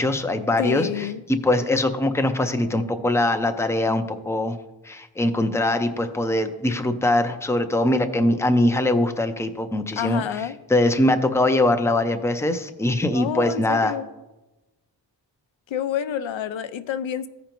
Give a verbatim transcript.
hay varios, Sí. y pues eso como que nos facilita un poco la, la tarea, un poco encontrar y pues poder disfrutar, sobre todo mira que mi- a mi hija le gusta el K-pop muchísimo, Ajá. entonces me ha tocado llevarla varias veces y, y Oh, pues ¿en serio? nada. Qué bueno, la verdad. Y también